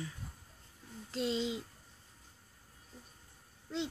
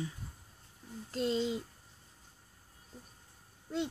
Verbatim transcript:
They we